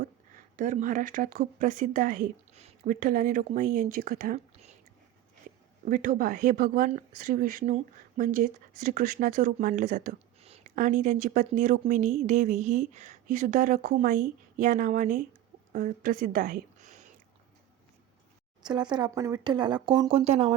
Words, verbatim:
तर महाराष्ट्रात खूप प्रसिद्ध आहे विठ्ठल आणि रुक्माई यांची कथा. विठोबा हे भगवान श्री विष्णू म्हणजेच श्रीकृष्णाचं रूप मानलं जातं आणि त्यांची पत्नी रुक्मिणी देवी ही ही सुद्धा रखुमाई या नावाने प्रसिद्ध आहे. चला तर आपण विठ्ठलाला कोणकोणत्या नावाने